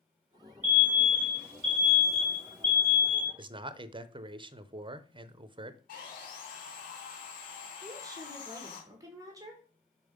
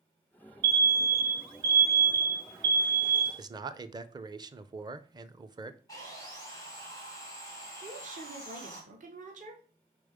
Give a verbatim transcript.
Is not a declaration of war an overt? Are you sure you're going to Morgan, Roger?